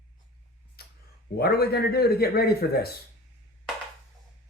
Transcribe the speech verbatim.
What are we going to do to get ready for this?